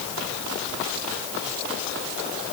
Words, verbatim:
(no speech)